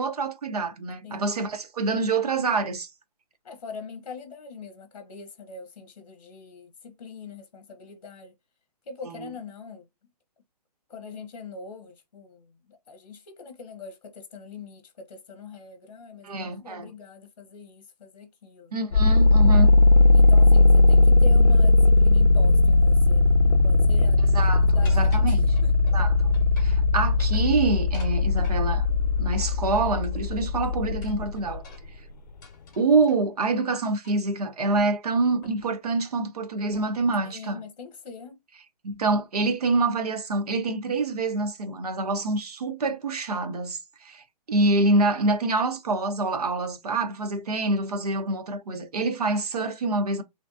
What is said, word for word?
outro autocuidado, né. Aí você vai se cuidando de outras áreas. É, fora a mentalidade mesmo, a cabeça, né, o sentido de disciplina, responsabilidade. Porque, pô, querendo Sim. ou não, quando a gente é novo, tipo, a gente fica naquele negócio de ficar testando limite, fica testando regra. Ai, mas eu É, não sou é. obrigada a fazer isso, fazer aquilo. Uhum, uhum. Então, assim, você tem que ter uma disciplina imposta em você, né? Não pode ser a Exato, da exatamente. Exato. Aqui, eh, Isabela, na escola, eu estudo escola pública aqui em Portugal. O, a educação física, ela é tão importante quanto português e Sim, matemática. mas tem que ser. Então, ele tem uma avaliação, ele tem três vezes na semana, as aulas são super puxadas. E ele ainda, ainda tem aulas pós, aula- aulas, ah, vou fazer tênis, vou fazer alguma outra coisa. Ele faz surf uma vez